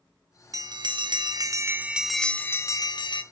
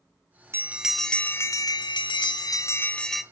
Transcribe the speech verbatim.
(no speech)